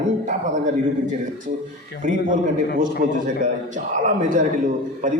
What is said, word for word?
అంతా పదంగా నిరూపించారు. సో ప్రీ పోల్ కంటే పోస్ట్ పోల్ చూసాక చాలా మెజారిటీలు పది